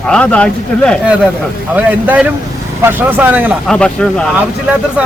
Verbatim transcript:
ആ ദാഹിച്ചിട്ടല്ലേ? അതെ അതെ. അവ എന്തായാലും ഭക്ഷണ സാധനങ്ങളാ. ആ ഭക്ഷണ ആവശ്യമില്ലാത്തൊരു